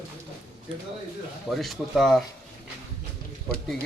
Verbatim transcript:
ಪರಿಷ್ಕೃತ ಪಟ್ಟಿಗೆ